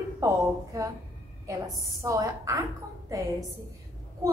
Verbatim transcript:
pipoca, ela só acontece